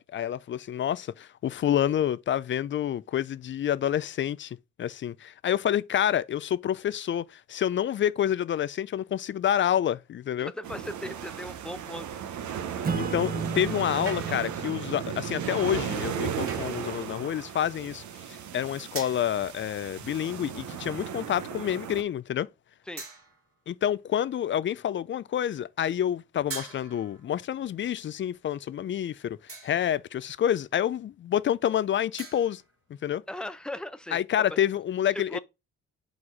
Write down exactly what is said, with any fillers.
Aí ela falou assim: Nossa, o fulano tá vendo coisa de adolescente, assim. Aí eu falei: Cara, eu sou professor. Se eu não ver coisa de adolescente, eu não consigo dar aula, entendeu? Você, você, tem, você tem um bom ponto. Então, teve uma aula, cara, que os, assim, até hoje, eu encontro com alguns alunos na rua, eles fazem isso. Era uma escola é, bilíngue e que tinha muito contato com meme gringo, entendeu? Sim. Então, quando alguém falou alguma coisa, aí eu tava mostrando mostrando uns bichos, assim, falando sobre mamífero, réptil, essas coisas. Aí eu botei um tamanduá em T-pose, entendeu? Sim, aí, cara, teve um moleque... Tipo... Ele...